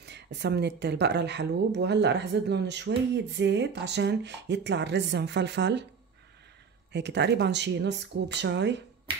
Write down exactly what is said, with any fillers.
سمنة البقرة الحلوب. وهلا رح زد لهم شوية زيت عشان يطلع الرز مفلفل، هيك تقريبا شي نص كوب شاي.